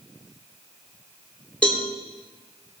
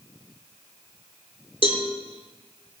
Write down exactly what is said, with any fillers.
(no speech)